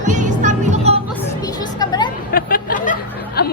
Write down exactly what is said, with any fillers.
Staphylococcus suspicious ka ba?